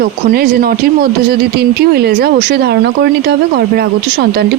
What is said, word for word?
লক্ষণের যে নটির মধ্যে যদি তিনটি মিলে যায় অবশ্যই ধারণা করে নিতে হবে গর্ভের আগত সন্তানটি